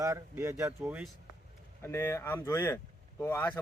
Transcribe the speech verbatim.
બે હજાર ચોવીસ અને આમ જોઈએ તો આ